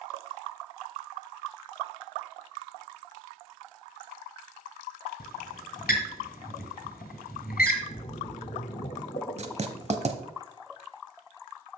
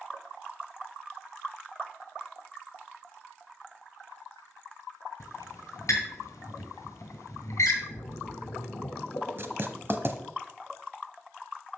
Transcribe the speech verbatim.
(no speech)